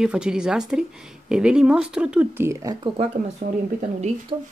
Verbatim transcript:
Io faccio i disastri e ve li mostro tutti. Ecco qua che mi sono riempita nudito.